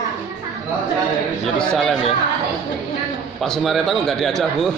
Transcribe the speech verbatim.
Yerusalem ya. Pak Sumaryatna kok nggak diajak, Bu?